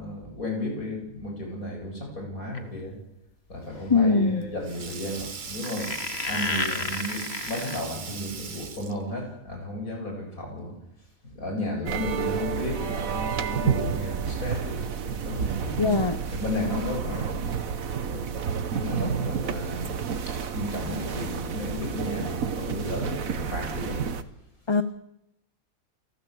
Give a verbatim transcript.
uh, quen biết với môi trường bên này, nuôi sóc văn hóa này kia là phải cũng phải ừ. dành nhiều thời gian. Nếu mà anh thì mấy tháng đầu anh cũng được cuộc con hết, anh không dám lên văn phòng luôn. Ở nhà thì anh được không biết stress. Dạ. Bên này nó có nghiêm trọng. À.